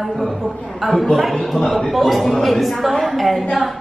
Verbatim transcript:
I will, I would like to propose install and